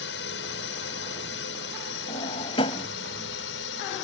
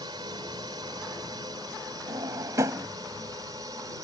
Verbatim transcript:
(no speech)